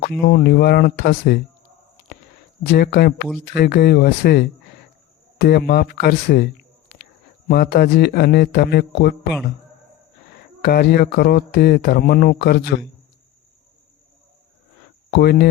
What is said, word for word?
દુઃખનું નિવારણ થશે. જે કંઈ ભૂલ થઈ ગયું હશે તે માફ કરશે માતાજી. અને તમે કોઈ પણ કાર્ય કરો તે ધર્મનું કરજો. કોઈને